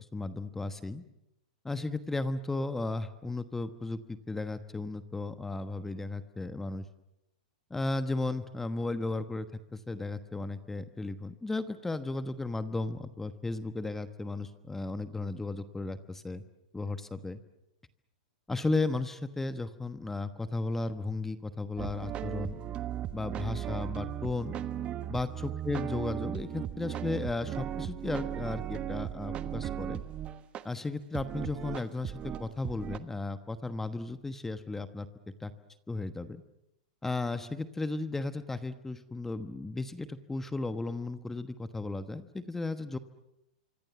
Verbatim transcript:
কিছু মাধ্যম তো আছেই। আ সেক্ষেত্রে এখন তো আহ উন্নত প্রযুক্তিতে দেখা যাচ্ছে উন্নত আ ভাবেই দেখাচ্ছে মানুষ। আ যেমন আ মোবাইল ব্যবহার করে থাকতেছে, দেখা যাচ্ছে অনেকে টেলিফোন। যাই হোক একটা যোগাযোগের মাধ্যম অথবা Facebook এ দেখা যাচ্ছে মানুষ আ অনেক ধরনের যোগাযোগ করে রাখতেছে বা WhatsApp এ। আসলে মানুষের সাথে যখন আ কথা বলার ভঙ্গি, কথা বলার আচরণ বা ভাষা বা টোন বা চোখের যোগাযোগ এক্ষেত্রে আসলে আ সবকিছুতেই আর আরকি একটা আ ফোকাস করে। আ সেক্ষেত্রে আপনি যখন একজনের সাথে কথা বলবেন, আ কথার মাধুর্যতেই সে আসলে আপনার প্রতি একটা আকর্ষিত হয়ে যাবে। আ সেক্ষেত্রে যদি দেখা যায় তাকে একটু সুন্দর বেসিক একটা কৌশল অবলম্বন করে যদি কথা বলা যায়, সেক্ষেত্রে দেখা যাচ্ছে যোগ